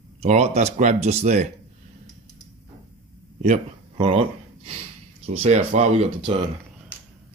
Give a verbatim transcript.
Alright, that's grabbed just there. Yep, alright. So we'll see how far we got to turn.